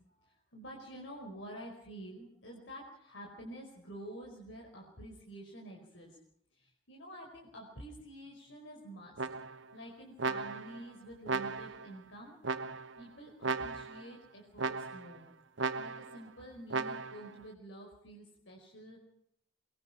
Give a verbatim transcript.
But you know what I feel is that happiness grows where appreciation exists. You know, I think appreciation is must. Like in families with limited income, people appreciate efforts more. Like a simple meal cooked with love feels special